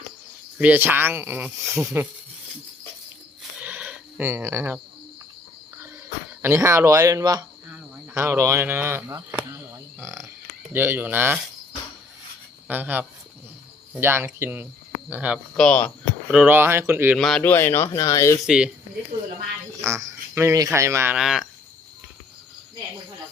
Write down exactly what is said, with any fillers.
เรือช้างนี่นะครับอันนี้ห้าร้อยเป็นปะห้าร้อยห้าร้อยนะห้าร้อยเยอะอยู่นะนะครับย่างกินนะครับก็รอให้คนอื่นมาด้วยเนาะนะฮะเอฟซีอ่ะไม่มีใครมานะ